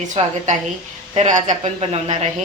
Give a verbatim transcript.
स्वागत आहे. तर आज आपण बनवणार आहे